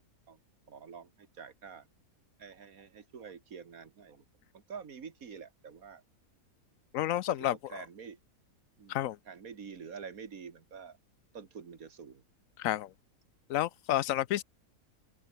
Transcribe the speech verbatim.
ขอขอลองให้จ่ายค่าให้ให้ให้ให้ช่วยเคลียร์งานให้มันก็มีวิธีแหละ แต่ว่าแล้วแล้วสำหรับแผนไม่ครับผมแผนไม่ดีหรืออะไรไม่ดีมันก็ต้นทุนมันจะสูงครับผมแล้วสำหรับพี่